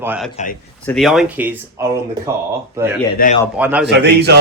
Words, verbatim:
Right, okay. So the Einkeys are on the car, but yeah, yeah they are. I know. So these are.